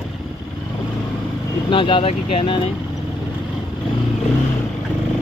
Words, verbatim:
इतना ज़्यादा कि कहना नहीं।